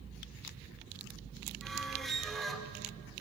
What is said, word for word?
(no speech)